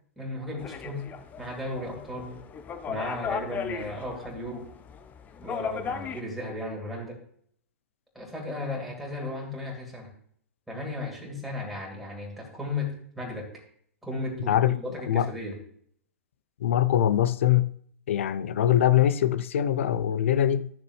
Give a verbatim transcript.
من مهاجم اشتروم مع دوري ابطال مع غالبا اه خد يورو الجيل الذهبي يعني هولندا. فجأة اعتزل وهو عنده ثمانية وعشرين سنة. ثمانية وعشرين سنة يعني يعني انت في قمة مجدك، قمة عارف قوتك ما- الجسدية. ماركو فان باستن، يعني الراجل ده قبل ميسي وكريستيانو بقى والليلة دي